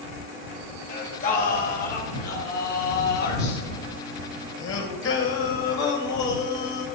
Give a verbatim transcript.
Governors,